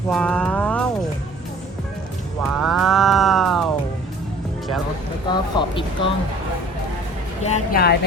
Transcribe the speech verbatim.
ว้าวว้าวแล้วก็ขอปิดกล้องแยกย้าย